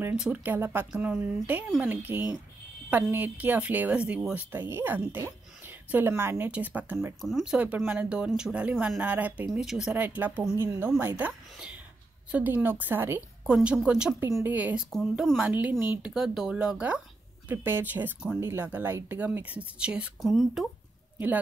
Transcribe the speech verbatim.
Friends ఊరికే అలా పక్కన ఉంటే మనకి పన్నీర్కి ఆ ఫ్లేవర్స్ దిగి వస్తాయి అంతే. సో ఇలా మ్యారినేట్ చేసి పక్కన పెట్టుకున్నాం. సో ఇప్పుడు మన దోని చూడాలి, వన్ అవర్ అయిపోయింది. చూసారా ఎట్లా పొంగిందో మైదా. సో దీన్ని ఒకసారి కొంచెం కొంచెం పిండి వేసుకుంటూ మళ్ళీ నీట్గా దోలాగా ప్రిపేర్ చేసుకోండి. ఇలాగ లైట్గా మిక్స్ చేసుకుంటూ ఇలా